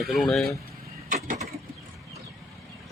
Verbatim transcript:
ਖਲੋਣੇ ਆ